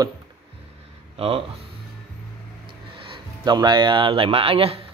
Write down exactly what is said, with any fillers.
Đó. Dòng này giải mã nhé.